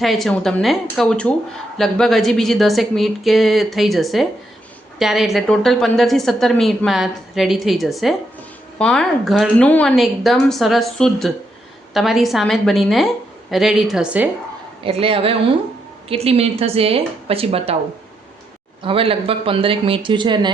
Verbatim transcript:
થાય છે હું તમને કહું છું. લગભગ હજી બીજી દસેક મિનિટ કે થઈ જશે ત્યારે, એટલે ટોટલ પંદરથી સત્તર મિનિટમાં રેડી થઈ જશે. પણ ઘરનું અને એકદમ સરસ શુદ્ધ તમારી સામે જ બનીને રેડી થશે. એટલે હવે હું કેટલી મિનિટ થશે એ પછી બતાવું. હવે લગભગ પંદરેક મિનિટ થયું છે ને